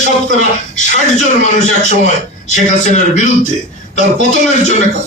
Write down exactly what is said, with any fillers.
শতকরা ষাট জন মানুষ এক সময় শেখ হাসিনার বিরুদ্ধে তার পতনের জন্য